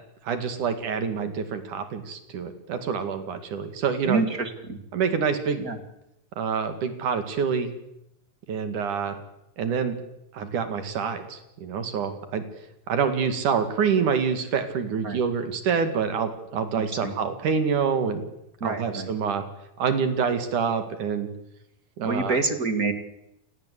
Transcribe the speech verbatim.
I just like adding my different toppings to it. That's what I love about chili. So, you know, Interesting. I make a nice big, Yeah. uh, big pot of chili, and uh, and then I've got my sides. You know, so I I don't use sour cream. I use fat-free Greek Right. yogurt instead. But I'll I'll dice up Interesting. jalapeno, and I'll Right, have right. some uh, onion diced up, and Well, you uh, basically made